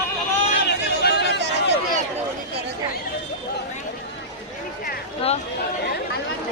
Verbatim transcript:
હા